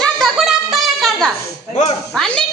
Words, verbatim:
दगड आपल्याला करदा आणि